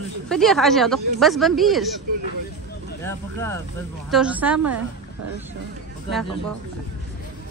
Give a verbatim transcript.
Подъехали, Ажа, без бомбишь. Я пока без бомбишь. То же самое? Хорошо. Мягко было.